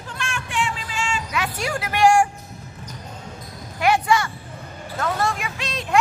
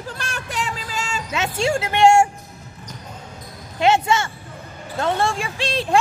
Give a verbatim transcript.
Come out there, Demir. That's you, Demir. Heads up. Don't move your feet.